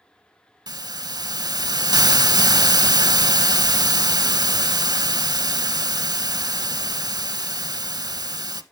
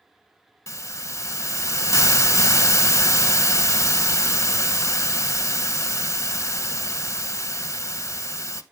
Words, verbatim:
(no speech)